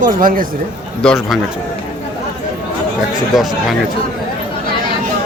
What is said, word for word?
দশ ভাঙেছে রে দশ ভাঙেছে একশো দশ ভাঙেছে